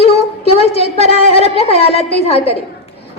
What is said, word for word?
हूँ कि वो स्टेज पर आए और अपने ख्यालात का इजहार करे।